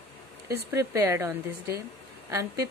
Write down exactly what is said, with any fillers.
is prepared on this day, and people